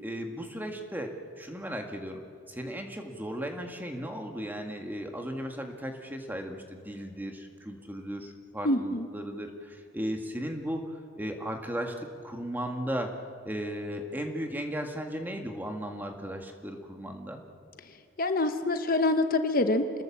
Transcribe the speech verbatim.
Eee, bu süreçte şunu merak ediyorum. Seni en çok zorlayan şey ne oldu? Yani, eee, az önce mesela birkaç bir şey saydım, işte, dildir, kültürdür, Hı hı. farklılıklarıdır. Eee, senin bu, eee, arkadaşlık kurmanda, eee, en büyük engel sence neydi bu anlamlı arkadaşlıkları kurmanda? Yani, aslında şöyle anlatabilirim.